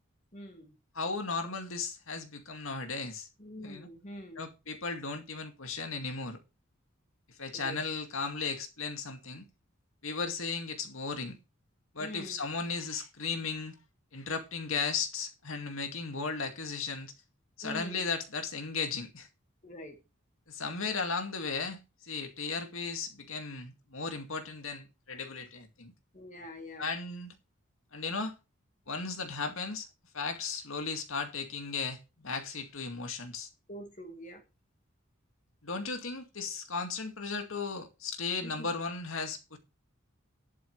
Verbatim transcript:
Hmm. How normal this has become nowadays. You know, Hmm. you Hmm. know people don't even question anymore. If a Yes. channel calmly explains something, we were saying it's boring. But if Hmm. someone is screaming, interrupting guests, and making bold accusations, suddenly Hmm. that's that's engaging. Right. Somewhere along the way, see, T R Ps became more important than credibility, I think. Yeah, yeah. And and you know, once that happens, facts slowly start taking a backseat to emotions. So true. Yeah. Don't you think this constant pressure to stay number one has put